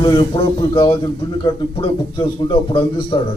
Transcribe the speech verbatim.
ఎప్పుడో కావాల్సిన బిల్లు కట్టు ఇప్పుడే బుక్ చేసుకుంటే అప్పుడు అందిస్తాడు.